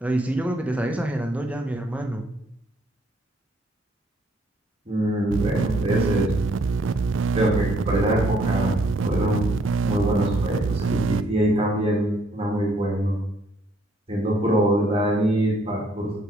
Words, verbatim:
Ay, sí, yo creo que te estás exagerando ya, mi hermano. Mm, bueno, debe ser. Creo que por esa época fueron muy buenos juegos. Y G T A también era muy bueno. Siendo pro, verdad, y parkour